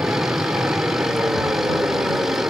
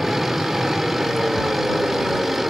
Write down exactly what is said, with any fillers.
(no speech)